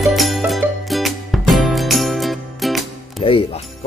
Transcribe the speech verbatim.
可以了。